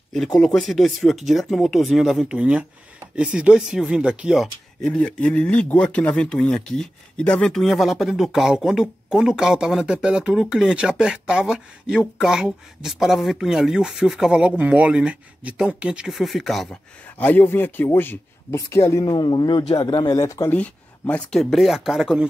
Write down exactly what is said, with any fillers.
Ele colocou esses dois fios aqui direto no motorzinho da ventoinha. Esses dois fios vindo aqui, ó. Ele, ele ligou aqui na ventoinha aqui. E da ventoinha vai lá para dentro do carro. Quando, quando o carro tava na temperatura, o cliente apertava e o carro disparava a ventoinha ali. E o fio ficava logo mole, né? De tão quente que o fio ficava. Aí eu vim aqui hoje, busquei ali no meu diagrama elétrico ali. Mas quebrei a cara que eu não